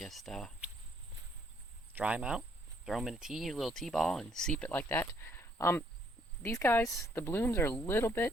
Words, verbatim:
Just uh, dry them out, throw them in a tea, a little tea ball, and seep it like that. Um, these guys, the blooms are a little bit